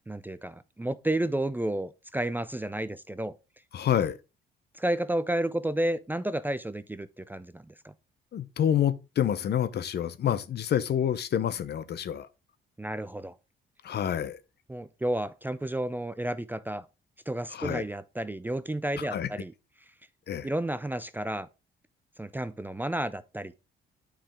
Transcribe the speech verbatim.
なんていうか、持っている道具を使いますじゃないですけど、はい。使い方を変えることで、なんとか対処できるっていう感じなんですか？と思ってますね、私は。まあ、実際そうしてますね、私は。なるほど。はい。もう要はキャンプ場の選び方、人が少ないはい。であったり、料金帯であっはい。たり、ええ。いろんな話から、そのキャンプのマナーだったり、